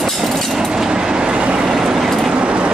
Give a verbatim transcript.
(no speech)